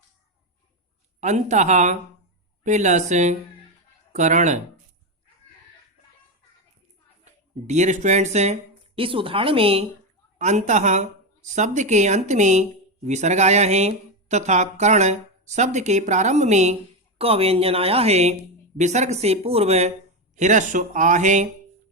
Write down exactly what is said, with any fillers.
अंतः प्लस करण। Dear students, इस उदाहरण में अंतः शब्द के अंत में विसर्ग आया है तथा कर्ण शब्द के प्रारंभ में क व्यंजन आया है। विसर्ग से पूर्व ह्रस्व आ है।